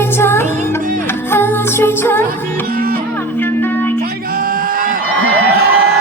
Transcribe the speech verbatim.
Hello stranger.